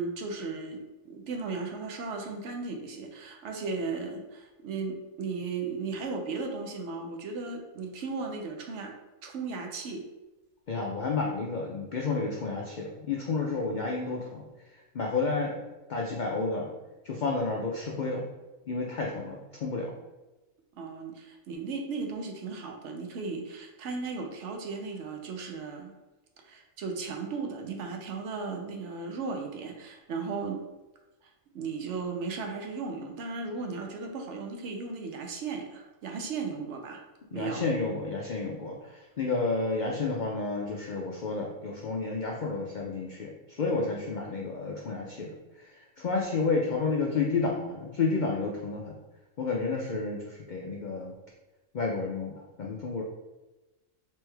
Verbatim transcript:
就是电动牙刷它刷得更干净一些。而且，你你你还有别的东西吗？我觉得你听过那个冲牙冲牙器。哎呀，我还买了一个，你别说那个冲牙器了，一冲了之后牙龈都疼，买回来大几百欧的，就放在那儿都吃灰了，因为太疼了，冲不了。哦，你那那个东西挺好的，你可以，它应该有调节那个就是就强度的，你把它调的那个弱一点，然后你就没事儿还是用一用。当然，如果你要觉得不好用，你可以用那个牙线呀，牙线用过吧？没牙有。线用过，牙线用过。那个牙线的话呢，就是我说的，有时候连牙缝儿都塞不进去，所以我才去买那个冲牙器的。冲牙器我也调到那个最低档了，最低档也都疼得很。我感觉那是就是给那个外国人用的，咱们中国人